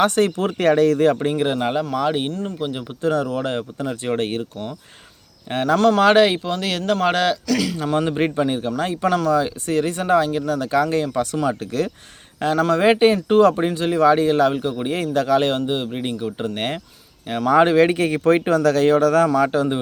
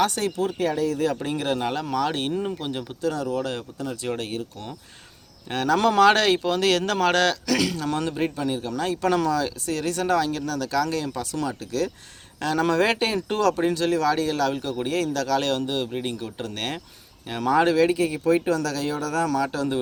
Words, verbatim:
ஆசை பூர்த்தி அடையுது அப்படிங்கிறதுனால மாடு இன்னும் கொஞ்சம் புத்துணர்வோட புத்துணர்ச்சியோடு இருக்கும். நம்ம மாடை இப்போ வந்து எந்த மாடை நம்ம வந்து ப்ரீட் பண்ணியிருக்கோம்னா, இப்போ நம்ம சி ரீசெண்டாக வாங்கியிருந்த அந்த காங்கேயம் பசுமாட்டுக்கு நம்ம வேட்டையன் டூ அப்படின்னு சொல்லி வாடிகளில் அவிழ்க்கக்கூடிய இந்த காளையை வந்து ப்ரீடிங்க்கு விட்டுருந்தேன். மாடு வேடிக்கைக்கு போயிட்டு வந்த கையோடு தான் மாட்டை வந்து